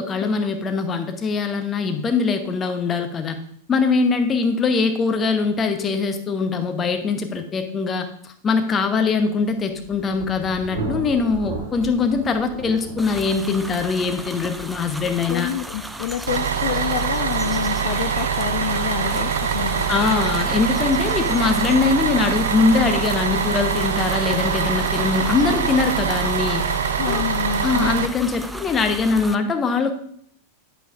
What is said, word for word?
ఒకవేళ మనం ఎప్పుడన్నా వంట చేయాలన్నా ఇబ్బంది లేకుండా ఉండాలి కదా! మనం ఏంటంటే ఇంట్లో ఏ కూరగాయలు ఉంటే అది చేసేస్తూ ఉంటాము. బయట నుంచి ప్రత్యేకంగా మనకు కావాలి అనుకుంటే తెచ్చుకుంటాం కదా! అన్నట్టు నేను కొంచెం కొంచెం తర్వాత తెలుసుకున్నాను. ఏం తింటారు? ఏం తినరు? ఇప్పుడు మా హస్బెండ్ అయినా హ్మ్. ఇలా తెలుసుకోవడం వల్ల మనం పది, పది సార్లు మళ్ళీ అడగాల్సొచ్చింది. ఆ! ఎందుకంటే ఇప్పుడు మా హస్బెండ్ అయినా నేను అడుగు ముందే అడిగాను. అన్ని కూరలు తింటారా? లేదంటే ఏదన్నా తినను అందరూ తినరు కదా! అన్నీ. ఆ! అవునవును. అందుకని చెప్పి నేను అడిగాననమాట. వాళ్ళు